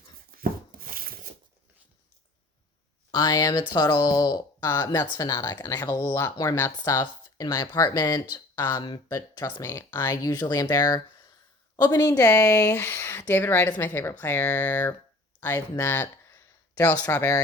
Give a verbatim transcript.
I am a total uh, Mets fanatic, and I have a lot more Mets stuff in my apartment. Um, but trust me, I usually am there opening day. David Wright is my favorite player. I've met Darryl Strawberry.